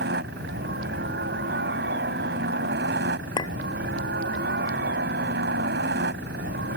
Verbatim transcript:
(no speech)